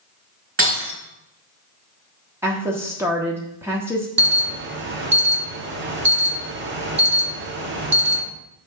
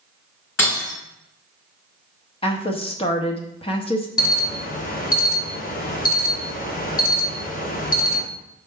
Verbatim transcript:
Atlas started, passed his